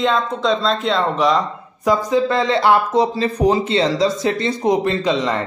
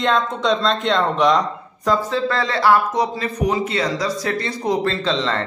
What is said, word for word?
आपको करना क्या होगा, सबसे पहले आपको अपने फोन के अंदर सेटिंग्स को ओपन करना है।